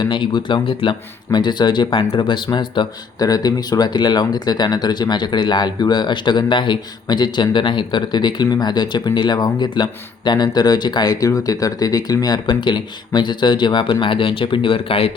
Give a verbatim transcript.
नाही इबूत लावून घेतलं, म्हणजेच जे पांढरं भस्म असतं तर ते मी सुरुवातीला लावून घेतलं. त्यानंतर जे माझ्याकडे लाल पिवळं अष्टगंध आहे म्हणजे चंदन आहे तर ते देखील मी महादेवाच्या पिंडीला वाहून घेतलं. त्यानंतर जे काळे तीळ होते तर ते देखील मी अर्पण केले. म्हणजेच जेव्हा आपण महादेवांच्या पिंडीवर काळे